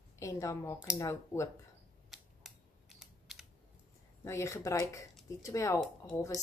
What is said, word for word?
En dan maak hy nou oop. Nou jy gebruik die twee halwe